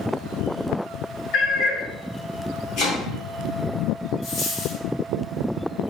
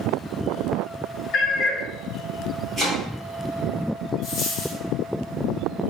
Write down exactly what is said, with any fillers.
(no speech)